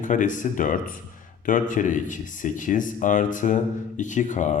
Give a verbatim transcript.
karesi dört. dört kere iki sekiz artı iki k